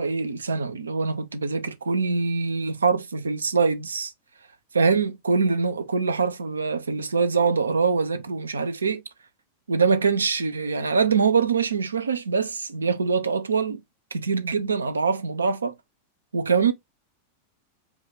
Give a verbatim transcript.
ايه الثانوي، اللي هو انا كنت بذاكر كل حرف في السلايدز، فاهم؟ كل نو... كل حرف ب- في السلايدز اقعد اقراه واذاكره ومش عارف ايه. وده ما كانش يعني، على قد ما هو برضو ماشي مش وحش، بس بياخد وقت اطول كتير جدا، اضعاف مضاعفة. وكمان